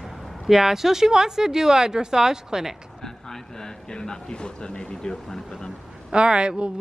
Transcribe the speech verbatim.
Yeah, so she wants to do a dressage clinic. I'm trying to get enough people to maybe do a clinic with them. All right, well.